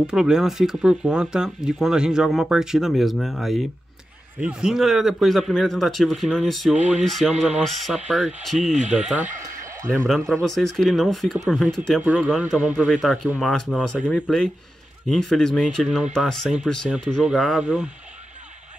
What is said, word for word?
O problema fica por conta de quando a gente joga uma partida mesmo, né? Aí, enfim, galera, depois da primeira tentativa que não iniciou, iniciamos a nossa partida, tá? Lembrando para vocês que ele não fica por muito tempo jogando, então vamos aproveitar aqui o máximo da nossa gameplay. Infelizmente ele não está cem por cento jogável.